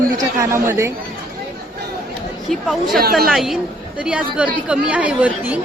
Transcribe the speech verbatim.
मुलीच्या कानामध्ये ही पाहू शकता लाईन, तरी आज गर्दी कमी आहे वरती.